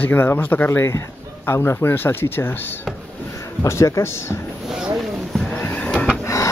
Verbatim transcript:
Así que nada, vamos a tocarle a unas buenas salchichas austriacas.